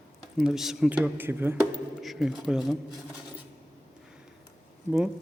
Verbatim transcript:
Bunda bir sıkıntı yok gibi. Şuraya koyalım. Bu